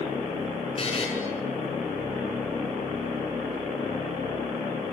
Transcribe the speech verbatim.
(no speech)